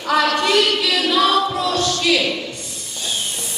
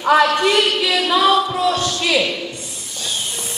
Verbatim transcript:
а тільки навпрошки.